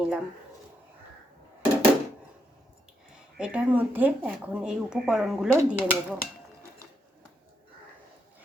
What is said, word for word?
নিলাম। এটার মধ্যে এখন এই উপকরণগুলো দিয়ে নেব।